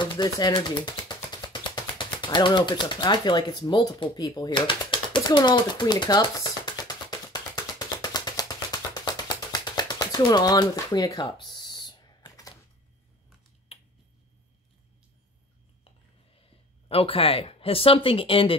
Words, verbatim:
of this energy. I don't know if it's a... I feel like it's multiple people here. What's going on with the Queen of Cups? What's going on with the Queen of Cups? Okay. Has something ended